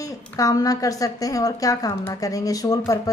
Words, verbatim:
कामना कर सकते हैं और क्या कामना करेंगे। Soul purpose